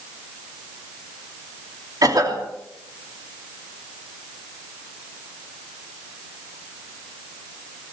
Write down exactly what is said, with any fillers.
(no speech)